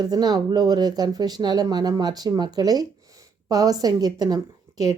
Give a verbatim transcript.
அவ்வளோ ஒரு கன்ஃபியூஷனால் மனம் மாற்றி மக்களை பாவ சங்கீர்த்தனம் கேட்டு